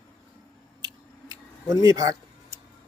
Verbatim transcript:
คนมีผัก